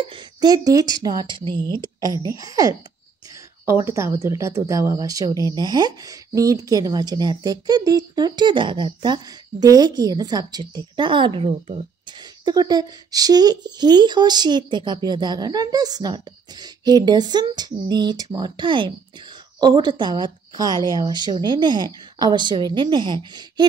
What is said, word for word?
They did not need any help. ඔවුන්ට තවදුරටත් උදව් අවශ්‍ය වුණේ නැහැ. need කියන වචනයත් එක්ක did not යොදාගත්තා. they කියන subject එකට ආනුරූපව. එතකොට she he or she එක අපි යොදා ගන්නවා does not. He doesn't need more time. ඔහුට තවත් කාලය අවශ්‍ය වුණේ නැහැ. අවශ්‍ය වෙන්නේ නැහැ. He